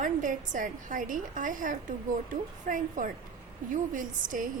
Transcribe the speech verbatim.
One dad said, Heidi, I have to go to Frankfurt. You will stay here.